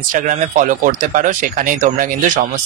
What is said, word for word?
ইনস্টাগ্রামে ফলো করতে পারো, সেখানেই তোমরা কিন্তু সমস্ত